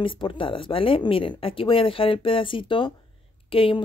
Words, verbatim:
mis portadas, ¿vale? Miren, aquí voy a dejar el pedacito que vimos